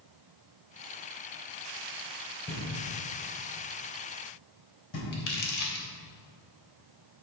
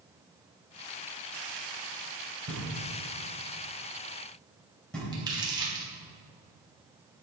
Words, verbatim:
(no speech)